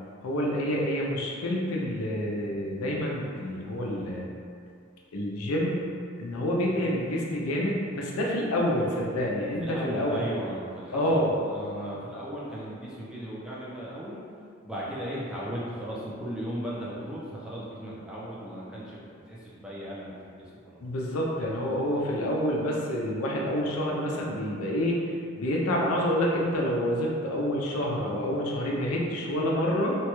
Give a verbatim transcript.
هو ال هي هي مشكلة ال دايمًا اللي هو ال الgym إن هو بيتعب الجسم جامد، بس ده في الأول صدّقني، يعني في أنت في الأول الأول أيوه، في الأول آه. أنا في الأول كان جسمي بيبتدي يوجعني بقى الأول، وبعد كده إيه اتعودت خلاص وكل يوم بابدأ بروح، فخلاص جسمك اتعود وما كانش بتحس بأي ألم في الجسم خلاص. بالضبط، يعني هو هو في الأول بس الواحد أول شهر مثلًا بيبقى إيه، بيتعب. أنا عاوز أقول لك أنت لو واظبت أول شهر أو أول شهرين ما هِدتش ولا مرّة